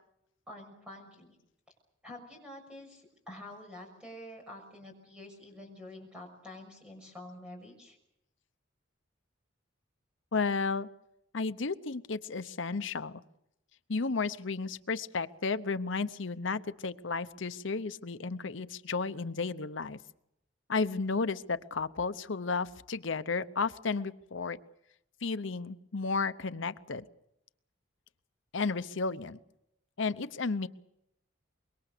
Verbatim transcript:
on fondly. Have you noticed how laughter often appears even during tough times in strong marriage? Well, I do think it's essential. Humor brings perspective, reminds you not to take life too seriously, and creates joy in daily life. I've noticed that couples who laugh together often report feeling more connected and resilient. And it's a